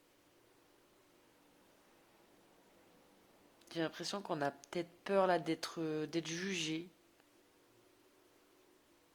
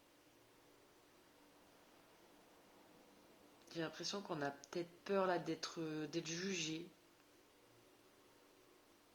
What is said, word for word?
J'ai l'impression qu'on a peut-être peur là d'être d'être jugé.